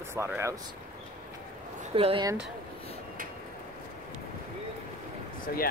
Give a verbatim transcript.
The slaughterhouse. Brilliant. So yeah.